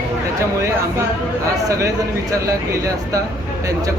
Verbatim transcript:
त्याच्यामुळे आम्ही आज सगळेजण विचारला केले असता त्यांच्या